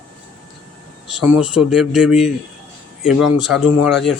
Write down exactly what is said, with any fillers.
সমস্ত দেবদেবীর এবং সাধু মহারাজের